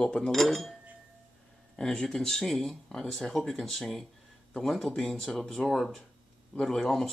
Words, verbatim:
Open the lid, and as you can see, or at least I hope you can see, the lentil beans have absorbed literally almost